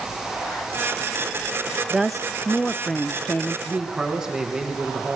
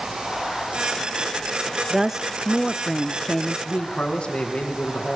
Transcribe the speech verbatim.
Thus, more friends came into. Carlos may have made me go to the hall.